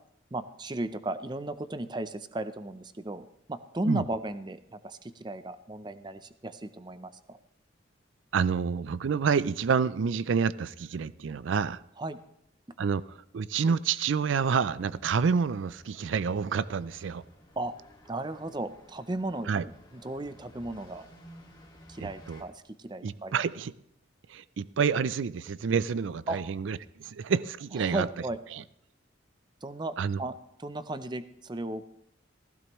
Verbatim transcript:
まあ、種類とかいろんなことに対して使えると思うんですけど、まあ、どんなうん。場面でなんか好き嫌いが問題になりやすいと思いますか？あの、僕の場合、一番身近にあった好き嫌いっていうのが、はい。あの、うちの父親は、なんか食べ物の好き嫌いが多かったんですよ。あ、なるほど。食べ物はい。で、どういう食べ物が嫌いとかえっと、好き嫌いいっとかあります？ぱいいっぱいありすぎて説明するのが大あ、変ぐらいですね。好き嫌いがあった人はいはい。で。どんなあのあ、どんな感じでそれを